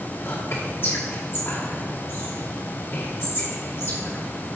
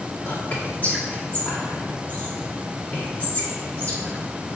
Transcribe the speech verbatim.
Look into its eyes. It sees well.